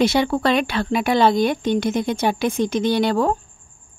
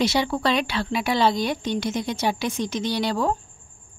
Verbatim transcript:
Pressure কুকারের ঢাকনাটা লাগিয়ে তিনটে থেকে চারটে সিটি দিয়ে নেব।